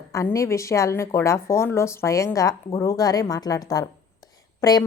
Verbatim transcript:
అన్ని విషయాలను కూడా ఫోన్లో స్వయంగా గురువుగారే మాట్లాడతారు. ప్రేమ